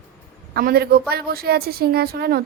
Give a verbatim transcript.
আমাদের গোপাল বসে আছে সিংহাসনে।